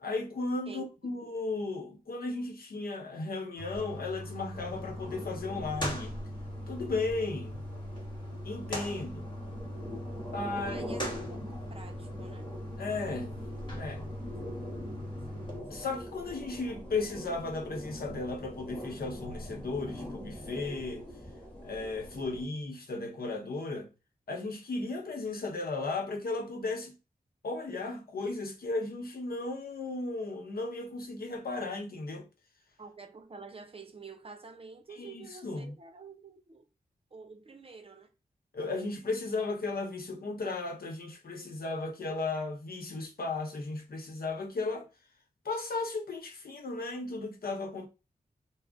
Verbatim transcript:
Aí quando, quando a gente tinha reunião, ela desmarcava para poder fazer online. Tudo bem, entendo. Aí, Aí é prático, né? é, é. Só que quando a gente precisava da presença dela para poder fechar os fornecedores, tipo buffet, é, florista, decoradora, a gente queria a presença dela lá para que ela pudesse olhar coisas que a gente não não ia conseguir reparar, entendeu? Até porque ela já fez mil casamentos e de você Isso. era o, o, o primeiro, né? Eu- A gente precisava que ela visse o contrato, a gente precisava que ela visse o espaço, a gente precisava que ela passasse o pente fino, né, em tudo que estava